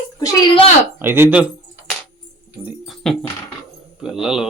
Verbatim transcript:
ఖుషి ఇదిగో ఇది పిల్లలు